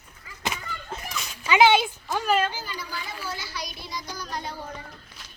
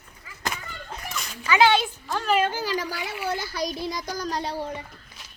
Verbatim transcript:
അവിടെ ഗയ്സ് ആ വെള്ളം കണ്ട മല പോലെ ഹൈഡിനകത്തുള്ള മല പോലെ